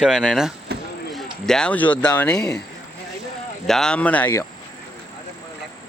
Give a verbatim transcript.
అయినా డ్యామ్ చూద్దామని డ్యామ్ అని ఆగాం.